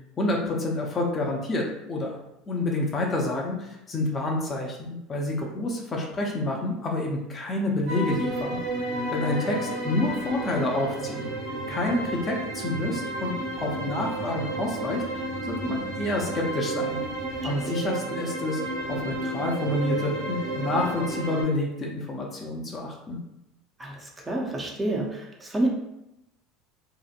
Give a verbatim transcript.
hundert Prozent Erfolg garantiert oder unbedingt weitersagen sind Warnzeichen, weil sie große Versprechen machen, aber eben keine Belege liefern. Wenn ein Text nur Vorteile aufzieht, keine Kritik zulässt und auf Nachfragen ausweicht, sollte man eher skeptisch sein. Am sichersten ist es, auf neutral formulierte und nachvollziehbar belegte Informationen zu achten. Alles klar, verstehe. Das fand ich